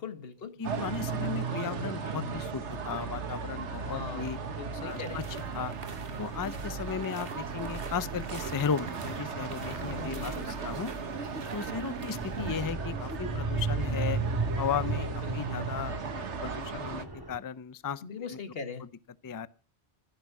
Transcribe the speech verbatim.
बिल्कुल, बिल्कुल। कि पुराने समय में पर्यावरण बहुत ही शुद्ध था, वातावरण बहुत ही हाँ, बिल्कुल सही अ, कह रहे हैं। स्वच्छ था। तो आज के समय में आप देखेंगे ख़ास करके शहरों में, मैं भी शहरों में ही अभी बात कर रहा हूँ। तो शहरों की स्थिति ये है कि काफ़ी प्रदूषण है, हवा में काफ़ी ज़्यादा प्रदूषण होने के कारण साँस बिल्कुल लेने में सही कह लोगों रहे को हैं। दिक्कतें आ